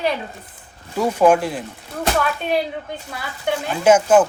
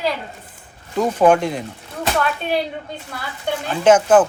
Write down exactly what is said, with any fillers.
Two forty nine two forty nine rupees మాత్రమే. అంటే అక్క